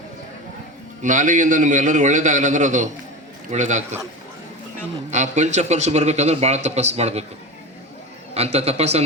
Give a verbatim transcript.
ನಾಲಿಗೆಯಿಂದ ನಿಮ್ಗೆಲ್ಲರಿಗೂ ಒಳ್ಳೇದಾಗಲ್ಲ ಅಂದ್ರೆ ಅದು ಒಳ್ಳೇದಾಗ್ತದೆ. ಆ ಪಂಚಪರಶು ಬರ್ಬೇಕಂದ್ರೆ ಭಾಳ ತಪಸ್ಸು ಮಾಡಬೇಕು. ಅಂಥ ತಪಸ್ಸನ್ನು